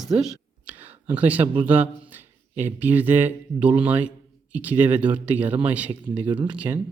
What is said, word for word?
Arkadaşlar burada birde dolunay, ikide ve dörtte yarım ay şeklinde görünürken